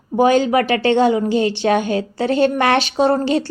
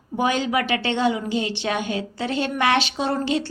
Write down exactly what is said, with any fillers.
Boil बटाटे घालून घ्यायचे आहेत. तर हे मॅश करून घेतले